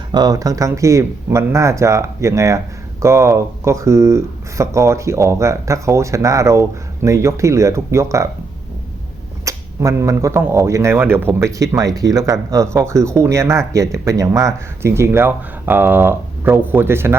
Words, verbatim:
เออทั้งทั้งที่มันน่าจะยังไงอ่ะก็ก็คือสกอร์ที่ออกอะถ้าเขาชนะเราในยกที่เหลือทุกยกอะมันมันก็ต้องออกยังไงว่าเดี๋ยวผมไปคิดใหม่อีกทีแล้วกันเออก็คือคู่นี้น่าเกลียดเป็นอย่างมากจริงๆแล้วเออเราควรจะชนะ